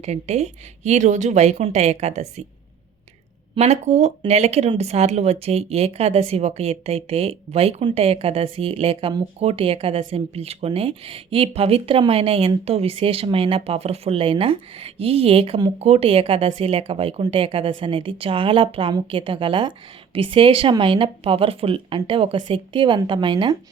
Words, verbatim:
ఏంటంటే ఈరోజు వైకుంఠ ఏకాదశి. మనకు నెలకి రెండు సార్లు వచ్చే ఏకాదశి ఒక ఎత్తు అయితే, వైకుంఠ ఏకాదశి లేక ముక్కోటి ఏకాదశి అని పిలుచుకునే ఈ పవిత్రమైన ఎంతో విశేషమైన పవర్ఫుల్ అయిన ఈ ఏక ముక్కోటి ఏకాదశి లేక వైకుంఠ ఏకాదశి అనేది చాలా ప్రాముఖ్యత గల విశేషమైన పవర్ఫుల్ అంటే ఒక శక్తివంతమైన